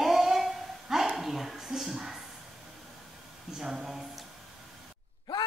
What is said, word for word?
はい、リラックスします。以上です。